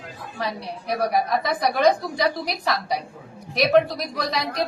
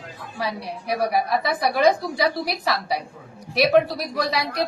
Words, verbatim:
मान्य आहे. हे बघा आता सगळंच तुमच्या तुम्हीच सांगताय, हे पण तुम्हीच बोलताय आणि ते